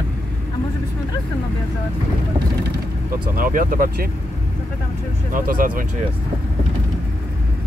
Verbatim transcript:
A może byśmy od razu ten obiad załatwili babci? To co, na obiad do babci? Zapytam, czy już jest. No to zadzwoń, czy jest.